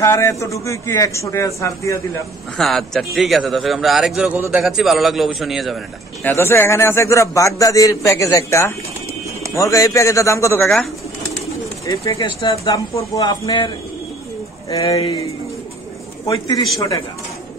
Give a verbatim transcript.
আর এতটুকুই কি একশো টাকা ছাড় দিয়ে দিলাম। আচ্ছা ঠিক আছে দর্শক, আমরা আরেক জোড়া কবুতর দেখাচ্ছি, ভালো লাগলে অবশ্যই নিয়ে যাবেন এটা। হ্যাঁ দর্শক, এখানে আছে এক জোড়া বাগদাদির প্যাকেজ একটা। মোর এই প্যাকেজটার দাম কত কাকা? এই প্যাকেজটার দাম পড়বো আপনার এই পঁয়ত্রিশশো টাকা।